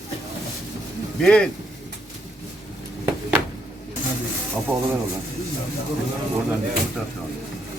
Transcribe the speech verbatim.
Bir. Apa alıver oradan. Oradan bir taraftan.